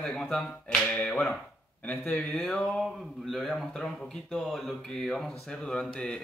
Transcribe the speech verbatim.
¿Cómo están? Eh, bueno, en este video les voy a mostrar un poquito lo que vamos a hacer durante